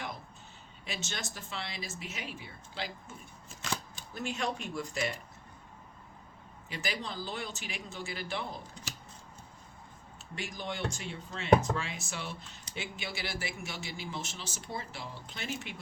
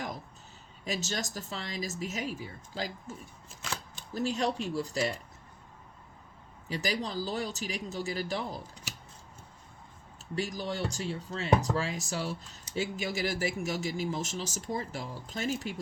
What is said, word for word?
and justifying this behavior. Like, let me help you with that. If they want loyalty, they can go get a dog. Be loyal to your friends, right? So they can go get a, they can go get an emotional support dog. Plenty of people